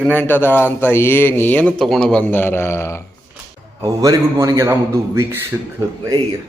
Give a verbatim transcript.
Pregnant ಅದ ಅಂತ ಏನು ಏನು ತೊಗೊಂಡು ಬಂದಾರ. ವೆರಿ ಗುಡ್ ಮಾರ್ನಿಂಗ್ ಎಲ್ಲ ಮುದ್ದು ವೀಕ್ಷಕರೇ.